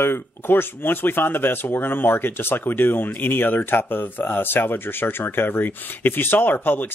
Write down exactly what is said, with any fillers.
So, of course, once we find the vessel, we're going to mark it just like we do on any other type of uh, salvage or search and recovery. If you saw our public